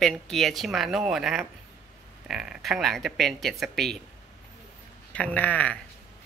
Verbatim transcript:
เป็นเกียร์ชิมาโน่นะครับข้างหลังจะเป็นเจ็ดสปีดข้างหน้า